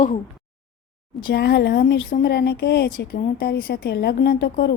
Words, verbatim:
બહુ જાહલ હમીર સુમરાને કહે છે કે હું તારી સાથે લગ્ન તો કરું